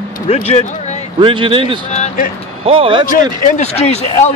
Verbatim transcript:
Rigid. Rigid Industries. Oh, that's Rigid Industries.